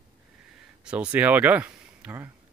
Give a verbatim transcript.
So we'll see how I go. All right.